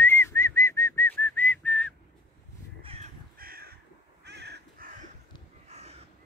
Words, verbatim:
(no speech)